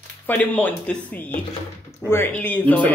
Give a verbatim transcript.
for the month to see where it leads out.